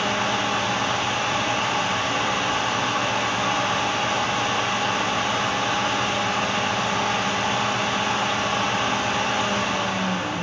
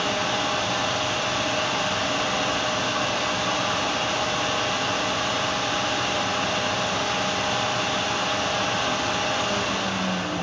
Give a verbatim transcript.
(no speech)